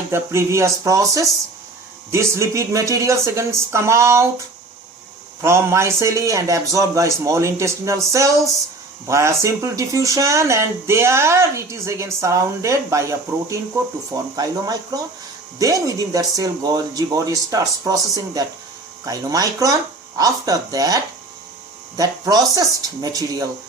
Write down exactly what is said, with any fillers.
the previous process, these lipid materials again come out from micelle and absorbed by small intestinal cells via simple diffusion, and there it is again surrounded by a protein coat to form chylomicron. Then within that cell, Golgi body starts processing that chylomicron. After that, that processed material